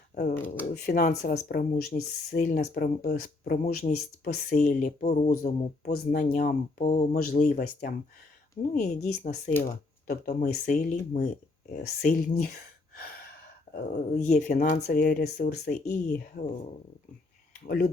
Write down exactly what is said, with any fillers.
фінансова спроможність, сильна спроможність по силі, по розуму, по знанням, по можливостям. Ну і дійсно сила. Тобто ми силі, ми сильні, є фінансові ресурси і люди.